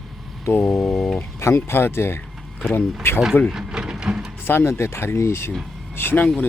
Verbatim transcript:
또 방파제 그런 벽을 쌓는데 달인이신 신안군의